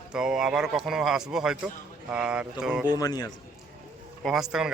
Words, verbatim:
তো আবারও কখনো আসবো হয়তো। আর তো বৌমা নিয়ে আসবো, প্রভাস তখন